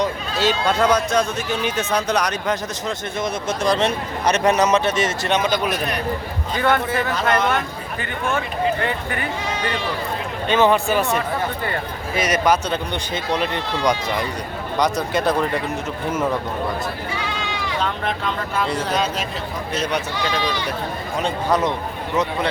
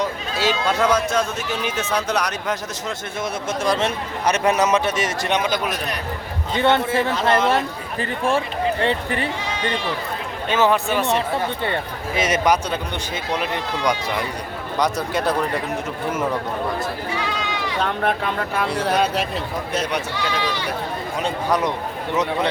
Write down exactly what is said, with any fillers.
এই পাঠা বাচ্চা যদি কেউ নিতে চান তাহলে আরিফ ভাইয়ের সাথে সরাসরি যোগাযোগ করতে পারবেন। আরিফ ভাইয়ের নাম্বারটা দিয়ে দিচ্ছি, নাম্বারটা বলে দেন। Zero one seven five one three four eight three three four. এই হোয়াটসঅ্যাপ আছে, এই যে বাচ্চাটা কিন্তু সেই কোয়ালিটির ফুল বাচ্চা। এই যে বাচ্চার ক্যাটাগরিটা কিন্তু একটু ভিন্ন রকমের বাচ্চা। এই যে বাচ্চার ক্যাটাগরিটা দেখেন, অনেক ভালো গ্রোথ